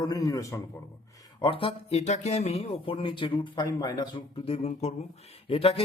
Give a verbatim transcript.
নিরসন করব। অর্থাৎ এটাকে আমি ওপর নিচে root five minus root two দিয়ে গুণ করবো, এটাকে